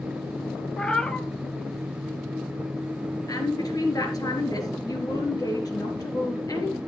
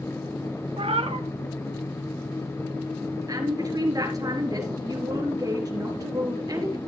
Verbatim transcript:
And between that time and this, you will engage not to hold any